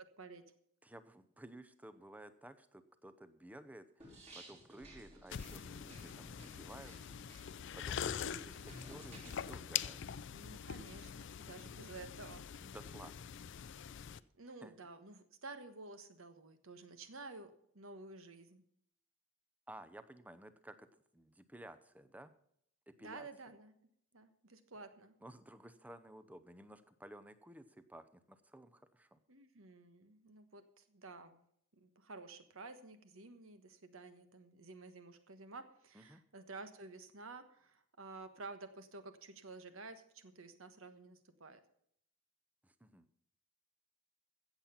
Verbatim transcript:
Подпалить. Я б боюсь, что бывает так, что кто-то бегает, потом прыгает, а еще люди там убивают, потом костеры и всё сгорает. Конечно, даже без этого. Дотла. Ну да, ну в старые волосы долой, тоже начинаю новую жизнь. А, я понимаю, ну это как это депиляция, да? Да-да-да, Эпиляция. да, да, бесплатно. Но с другой стороны удобно. Немножко паленой курицей пахнет, но в целом хорошо. Мгм. Ну вот, да, м, хороший праздник, зимний, до свидания, там, зима-зимушка, зима. Мгм. Здравствуй, весна. А, правда, после того, как чучело сжигается, почему-то весна сразу не наступает.